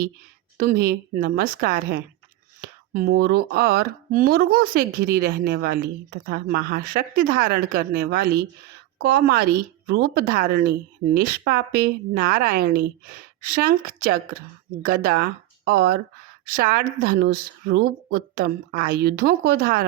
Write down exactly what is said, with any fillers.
तुम्हें नमस्कार है। मोरों और मुर्गों से घिरी रहने वाली तथा महाशक्ति धारण करने वाली कौमारी रूप धारणी निष्पापे नारायणी शंख चक्र गदा और शार्द धनुष रूप उत्तम आयुधों को धारण